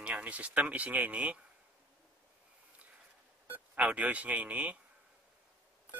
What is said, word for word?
Ya, ini sistem isinya ini, audio isinya ini,